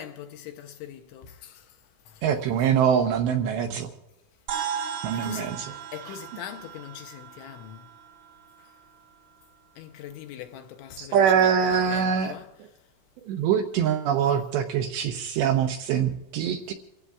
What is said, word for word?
tempo ti sei trasferito? Eh, più o meno un anno e mezzo. Un anno e mezzo. È così tanto che non ci sentiamo. È incredibile quanto passa velocemente il tempo. L'ultima volta che ci siamo sentiti